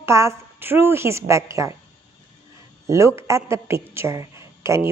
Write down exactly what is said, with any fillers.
path through his backyard. Look at the picture. Can you